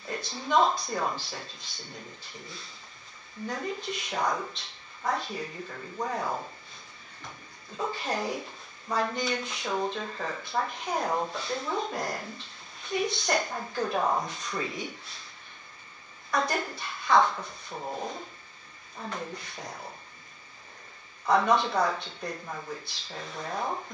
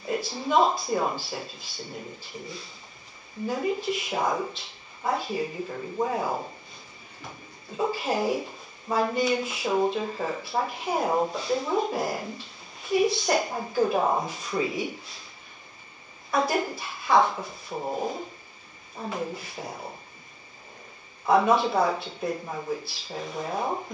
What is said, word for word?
It's not the onset of senility. No need to shout. I hear you very well. Okay, my knee and shoulder hurt like hell, but they will mend. Please set my good arm free. I didn't have a fall. I nearly fell. I'm not about to bid my wits farewell.